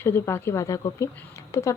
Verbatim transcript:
শুধু বাকি বাঁধাকপি। তো